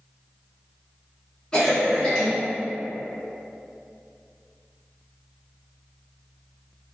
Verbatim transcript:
(no speech)